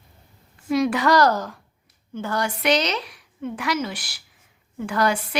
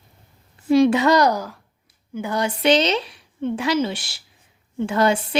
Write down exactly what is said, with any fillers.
ध, ध से धनुष, ध से